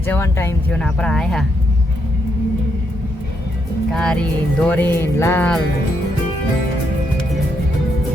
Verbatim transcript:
જવાનો ટાઈમ થયો ને આપણા આયા કારી દોરી લાલ